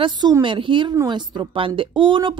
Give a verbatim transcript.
sumergir nuestro pan de uno